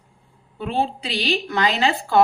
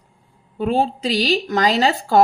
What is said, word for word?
root three minus cos